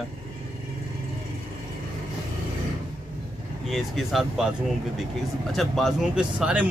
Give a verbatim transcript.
ये इसके साथ बाजुओं के देखिए, अच्छा बाजुओं के सारे